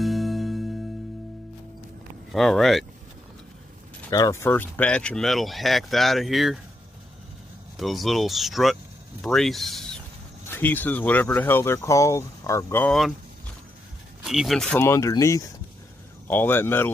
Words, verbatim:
All right, got our first batch of metal hacked out of here. Those little strut brace pieces, whatever the hell they're called, are gone. Even from underneath, all that metal